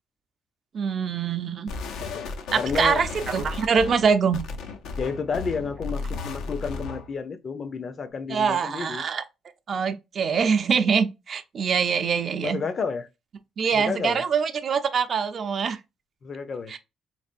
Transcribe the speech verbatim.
Hmm, tapi ke Karena arah situ menurut Mas Agung. Ya itu tadi yang aku maksud, menaklukkan kematian itu, membinasakan dirinya Ya, sendiri. oke. Iya iya iya iya iya. Masuk akal ya? Iya, Masuk akal sekarang ya? semua jadi masuk akal semua. Masuk akal ya?